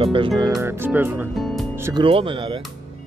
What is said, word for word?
Τα παίζουνε, τις παίζουνε συγκρουόμενα ρε.